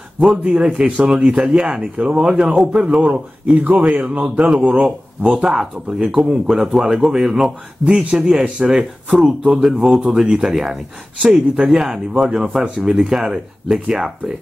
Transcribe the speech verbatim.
vuol dire che sono gli italiani che lo vogliono, o per loro il governo da loro votato, perché comunque l'attuale governo dice di essere frutto del voto degli italiani. Se gli italiani vogliono farsi vendicare le chiappe